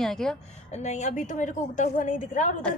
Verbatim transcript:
आ गया नहीं, अभी तो मेरे को उगता हुआ नहीं दिख रहा। और उधर